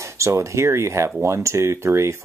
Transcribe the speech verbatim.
So here you have one, two, three,